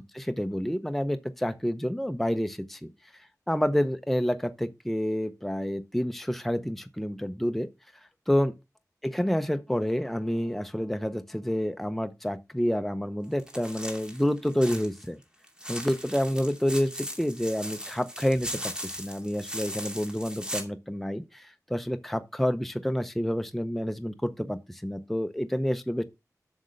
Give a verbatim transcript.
সেটাই বলি। মানে আমি একটা চাকরির জন্য বাইরে এসেছি। আমাদের এলাকা থেকে প্রায় তিনশো সাড়ে তিনশো কিলোমিটার দূরে। তো এখানে আসার পরে আমি আসলে দেখা যাচ্ছে যে আমার চাকরি আর আমার মধ্যে একটা মানে দূরত্ব তৈরি হইছে। মানে দূরত্বটা এমনভাবে তৈরি হচ্ছে কি যে আমি খাপ খাইয়ে নিতে পারতেছি না। আমি আসলে এখানে বন্ধু-বান্ধব তেমন একটা নাই। তো আসলে খাপ খাওয়ার বিষয়টা না সেইভাবে আসলে ম্যানেজমেন্ট করতে পারতেছি না। তো এটা নিয়ে আসলে বেশ